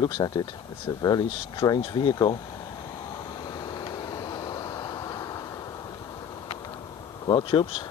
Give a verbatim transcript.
Looks at it, it's a very strange vehicle. Well, troops,